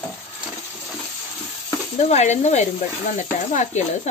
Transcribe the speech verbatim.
ഇത് വഴന്ന് വരുമ്പോൾ വന്നിട്ടാണ് ബാക്കിയുള്ളത്